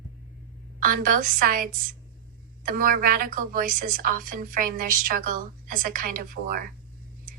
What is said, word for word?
On both sides, the more radical voices often frame their struggle as a kind of war.